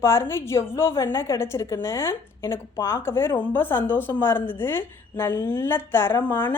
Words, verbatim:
பாருங்கள் எவ்வளோ வெண்ணெய் கிடச்சிருக்குன்னு. எனக்கு பார்க்கவே ரொம்ப சந்தோஷமாக இருந்தது. நல்ல தரமான